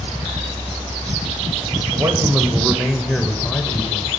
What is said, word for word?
The white woman will remain here with my people.